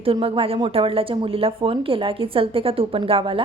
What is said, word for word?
इथून मग माझ्या मोठ्या वडिलाच्या मुलीला फोन केला की चलते का तू पण गावाला.